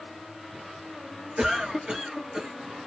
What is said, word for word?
(no speech)